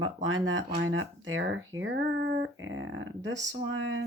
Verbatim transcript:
line that line up there, here, and this one.